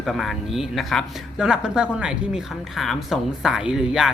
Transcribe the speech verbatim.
ประมาณนี้นะครับสำหรับเพื่อนๆคนไหนที่มีคำถามสงสัยหรืออยาก